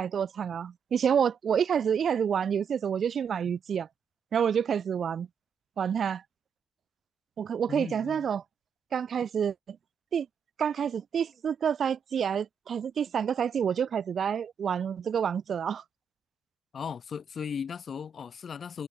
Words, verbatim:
多场啊。以前我我一开始一开始玩游戏的时候，我就去买游记啊，然后我就开始玩玩它。我可我可以讲是那种刚开始第刚开始第四个赛季啊，还是第三个赛季，我就开始在玩这个王者啊。哦，所以所以那时候哦是啦，那时候